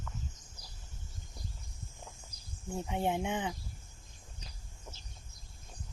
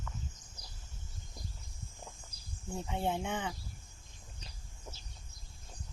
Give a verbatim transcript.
มีพญานาค